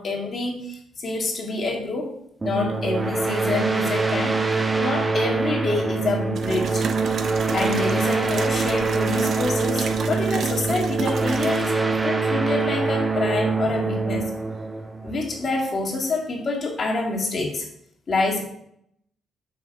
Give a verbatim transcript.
every seeds to be a group, not every season is a time, not every day is a bridge, and there is a no shape to this process. But in a society that India is treated like a crime or a weakness, which that forces our people to add up mistakes, lies,